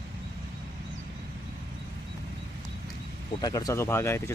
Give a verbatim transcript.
पोटाकडचा जो भाग आहे त्याची